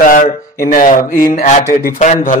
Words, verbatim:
are in, a, in at a different value.